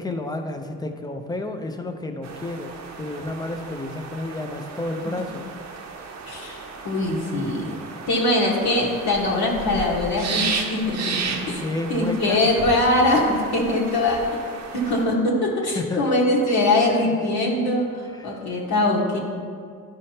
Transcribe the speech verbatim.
que lo hagan. Si te quedó feo, eso es lo que no quiero. Tener una mala experiencia con ella, no es todo el brazo. Uy, sí. ¿Te imaginas que te hagamos la calavera? Sí, qué rara, que toda como si estuviera derritiendo, o que tabuque.